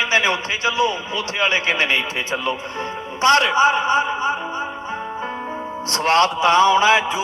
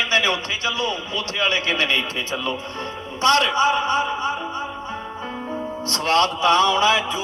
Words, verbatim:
ਕਹਿੰਦੇ ਨੇ ਉੱਥੇ ਚੱਲੋ, ਉੱਥੇ ਵਾਲੇ ਕਹਿੰਦੇ ਨੇ ਇੱਥੇ ਚੱਲੋ। ਪਰ ਸਵਾਦ ਤਾਂ ਆਉਣਾ ਜੋ